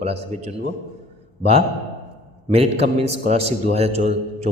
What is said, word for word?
স্কলারশিপের জন্য বা মেরিট কাম মিন্স স্কলারশিপ দু হাজার